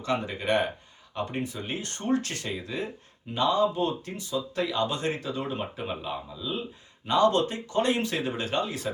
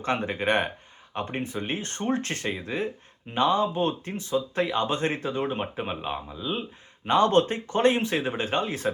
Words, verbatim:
உட்கார்ந்திருக்கிற அப்படின்னு சொல்லி சூழ்ச்சி செய்து நாபோத்தின் சொத்தை அபகரித்ததோடு மட்டுமல்லாமல் நாபோத்தை கொலையும் செய்து விடுகிறாள் ஈசபேல்.